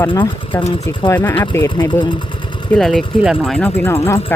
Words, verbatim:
ก่อนเนาะจังสิคอยมาอัปเดตให้เบิ่งที่ละเล็กที่ละหน่อยเนาะพี่น้องเนาะ